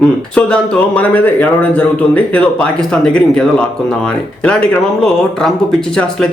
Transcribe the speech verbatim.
So దాంతో మన మీద ఏడవడం జరుగుతుంది, ఏదో పాకిస్తాన్ దగ్గర ఇంకేదో లాక్కుందామని. ఇలాంటి క్రమంలో ట్రంప్ పిచ్చి చేష్టలు